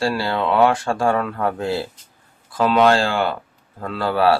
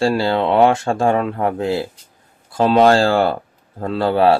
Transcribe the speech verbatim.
অসাধারণ হবে। ক্ষমায় ধন্যবাদ।